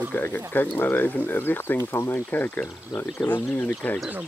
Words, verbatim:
Kijken, kijk maar even in de richting van mijn kijker. Ik heb hem nu in de kijker.